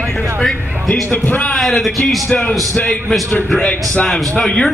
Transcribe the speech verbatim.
He's the pride of the Keystone State, Mister Greg Simons. No, you're